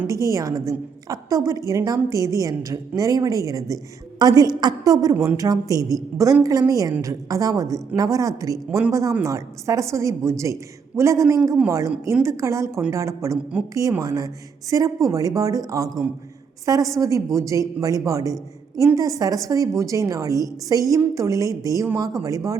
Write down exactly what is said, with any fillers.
பண்டிகையானது October இரண்டாம் தேதி அன்று நிறைவடைகிறது. அதில் அக்டோபர் ஒன்றாம் தேதி புதன்கிழமை அன்று, அதாவது நவராத்திரி ஒன்பதாம் நாள் சரஸ்வதி பூஜை உலகமெங்கும் வாழும் இந்துக்களால் கொண்டாடப்படும் முக்கியமான சிறப்பு வழிபாடு ஆகும். சரஸ்வதி பூஜை வழிபாடு. இந்த சரஸ்வதி பூஜை நாளில் செய்யும் தொழிலை தெய்வமாக வழிபாடு